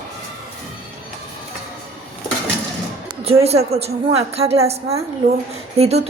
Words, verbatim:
જોઈ શકો છો હું આખા ગ્લાસમાં લોટ લીધું હતું